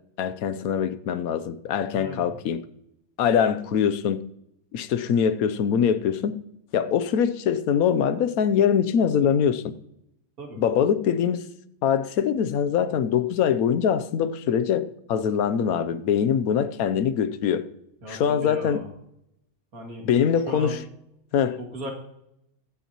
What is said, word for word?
Erken sınava gitmem lazım. Erken Hı. kalkayım. Alarm kuruyorsun. İşte şunu yapıyorsun, bunu yapıyorsun. Ya o süreç içerisinde normalde sen yarın için hazırlanıyorsun. Tabii. Babalık dediğimiz hadisede de sen zaten dokuz ay boyunca aslında bu sürece hazırlandın abi. Beynin buna kendini götürüyor. Ya Şu an tabii zaten ya. Hani benimle şu konuş. an Heh, dokuz ay